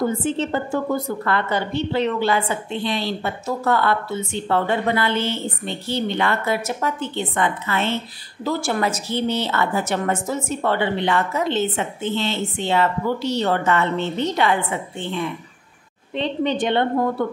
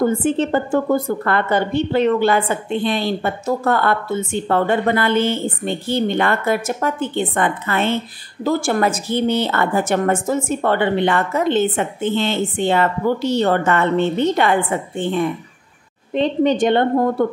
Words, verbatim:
तुलसी के पत्तों को सुखाकर भी प्रयोग ला सकते हैं। इन पत्तों का आप तुलसी पाउडर बना लें, इसमें घी मिलाकर चपाती के साथ खाएं। दो चम्मच घी में आधा चम्मच तुलसी पाउडर मिलाकर ले सकते हैं। इसे आप रोटी और दाल में भी डाल सकते हैं। पेट में जलन हो तो